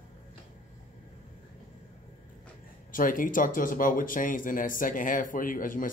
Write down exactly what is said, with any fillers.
Trey, can you talk to us about what changed in that second half for you? As you mentioned,